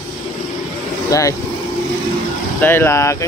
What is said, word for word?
Đây, đây là cái